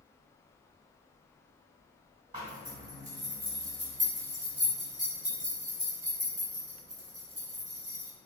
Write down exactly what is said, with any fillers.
(no speech)